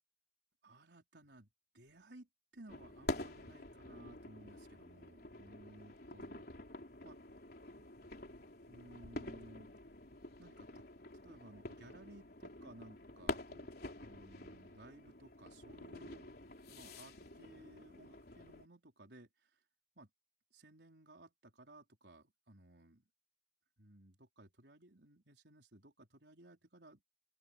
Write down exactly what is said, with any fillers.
新たな出会いってのはあんまりないかなと思うんですけども、うーん、まあ、うーん、なんか、た例えばあのギャラリーとかなんか、うーん、ライブとかそういう、まあ、アート系、音楽系のものとかで、まあ、宣伝があったからとか、あの、うん、どっかで取り上げ、エスエヌエス でどっかで取り上げられてから